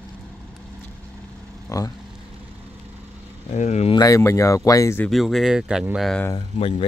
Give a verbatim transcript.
Đó. Hôm nay mình quay review cái cảnh mà mình với